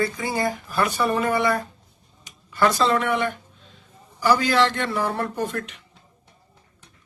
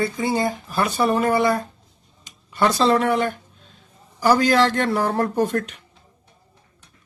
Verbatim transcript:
Awakening है, हर साल होने वाला है, हर साल होने वाला है। अब ये आ गया नॉर्मल प्रॉफिट।